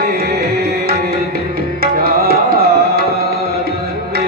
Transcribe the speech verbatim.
(no speech)